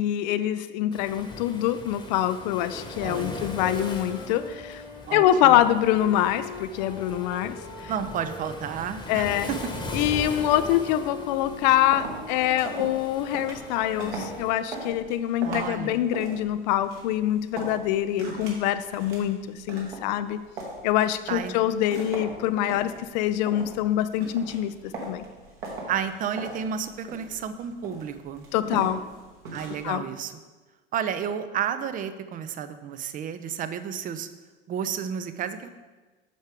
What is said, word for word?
e eles entregam tudo no palco, eu acho que é um que vale muito. Eu vou falar do Bruno Mars, porque é Bruno Mars. Não pode faltar. É, e um outro que eu vou colocar é o Harry Styles. Eu acho que ele tem uma entrega bem grande no palco e muito verdadeira, e ele conversa muito, assim, sabe? Eu acho que Ai. os shows dele, por maiores que sejam, são bastante intimistas também. Ah, então ele tem uma super conexão com o público. Total. Ai, legal Total. isso. Olha, eu adorei ter conversado com você, de saber dos seus gostos musicais, e que